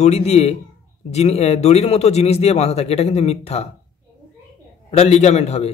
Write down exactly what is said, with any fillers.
দড়ি দিয়ে জিনি দড়ির মতো জিনিস দিয়ে বাঁধা থাকে, এটা কিন্তু মিথ্যা, ওটা লিগামেন্ট হবে।